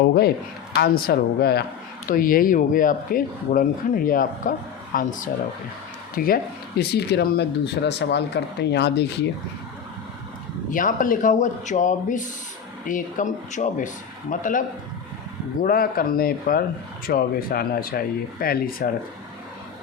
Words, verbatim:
हो गए आंसर हो गया। तो यही हो गया आपके गुणनखंड, यह आपका आंसर हो गया। ठीक है, इसी क्रम में दूसरा सवाल करते हैं। यहाँ देखिए, यहाँ पर लिखा हुआ चौबीस एकम चौबीस, मतलब गुणा करने पर चौबीस आना चाहिए, पहली शर्त।